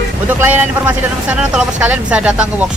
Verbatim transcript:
Untuk layanan informasi dan pesanan, tolong sekalian bisa datang ke workshop